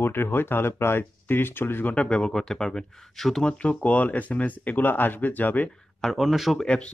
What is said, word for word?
ভোল্টের হয় তাহলে প্রায় তিরিশ চল্লিশ ঘন্টা ব্যবহার করতে পারবেন। শুধুমাত্র কল, এস এম এস এগুলো আসবে যাবে, আর অন্য সব অ্যাপস